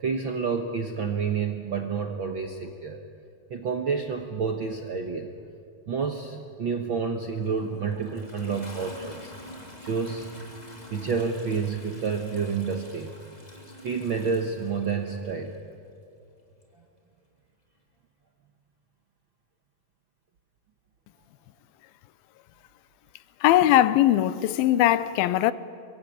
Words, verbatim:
Quick unlock is convenient but not always secure. A combination of both is ideal. Most new phones include multiple unlock options. Choose whichever feels quicker during testing. Speed matters more than style. I have been noticing that camera